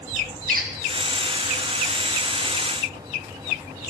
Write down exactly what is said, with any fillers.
(no speech)